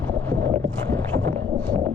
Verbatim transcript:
(no speech)